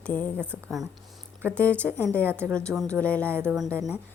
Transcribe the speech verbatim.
പ്രത്യേക സുഖമാണ്. പ്രത്യേകിച്ച് എൻ്റെ യാത്രകൾ ജൂൺ ജൂലൈയിലായതുകൊണ്ട് തന്നെ